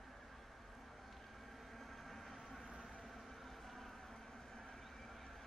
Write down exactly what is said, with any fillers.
(no speech)